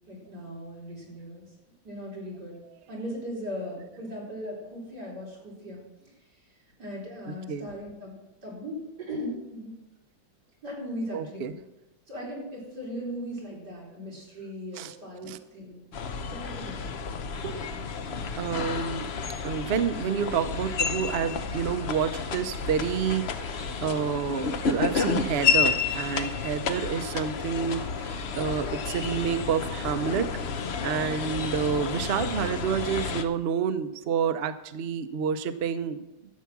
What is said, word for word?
like now in recent years. They're not really good. Unless it is, uh, for example, uh, Kufia. I watched Kufia and uh, Okay. starring Tab- Tabu. That movie is actually Okay. good. So I can, if the real movie is like that, a mystery, a spy thing, then I can watch it. Um, uh, when when you talk about Tabu, I've you know watched this very. Uh, I've seen Heather, and Heather is something. Uh, it's a remake of Hamlet, and uh, Vishal Bharadwaj is you know known for actually worshipping